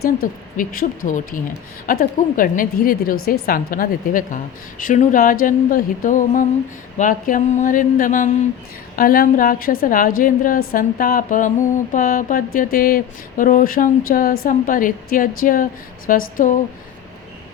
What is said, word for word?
अत्यंत विक्षुब्ध हो उठी हैं। अतः कुंभकर्ण ने धीरे धीरे उसे सांत्वना देते हुए कहा, शृणु राजन बहितो मम वाक्यम अरिंदमम अलम राक्षस राजेंद्र संतापमुपपद्यते रोषं च संपरित्यज्य स्वस्थो